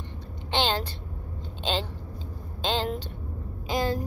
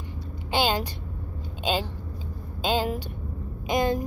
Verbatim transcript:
and and and and